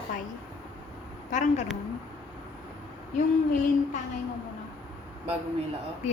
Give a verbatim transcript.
pay. Parang ganun. Yung ilintangay mo muna. Bago may lao?